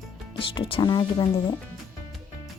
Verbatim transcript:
ಎಷ್ಟು ಚೆನ್ನಾಗಿ ಬಂದಿದೆ.